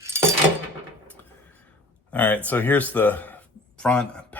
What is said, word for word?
All right, so here's the front